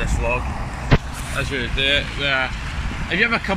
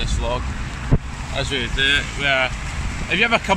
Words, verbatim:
This vlog, as we do it, where have you ever come